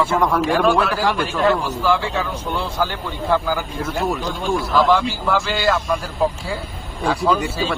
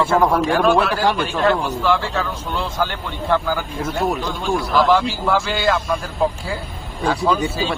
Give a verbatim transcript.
বসতে হবে, কারণ ষোলো সালে পরীক্ষা আপনারা দিয়েছিলেন, স্বাভাবিকভাবে আপনাদের পক্ষে এখন সেই